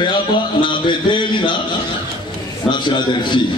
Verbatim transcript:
Hapa na Betheli na na Philadelphia.